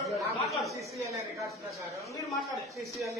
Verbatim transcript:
CCL records ప్రకారం మీరు మాట్లాడారు సిసిఎల్